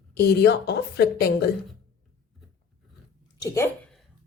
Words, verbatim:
Area of rectangle, ठीक है।